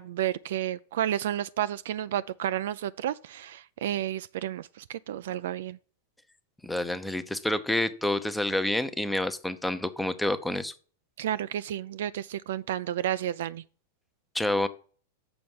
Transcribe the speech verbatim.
ver qué, cuáles son los pasos que nos va a tocar a nosotras eh, y esperemos pues que todo salga bien. Dale, Angelita, espero que todo te salga bien y me vas contando cómo te va con eso. Claro que sí, yo te estoy contando. Gracias, Dani. Chao.